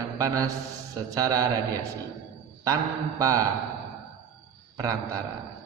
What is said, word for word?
panas secara radiasi tanpa perantara.